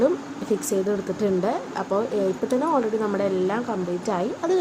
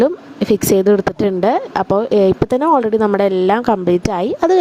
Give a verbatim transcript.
Fix ചെയ്ത് കൊടുത്തിട്ടുണ്ട്. അപ്പോൾ ഇപ്പോൾ തന്നെ ഓൾറെഡി നമ്മുടെ എല്ലാം കംപ്ലീറ്റ് ആയി. അത്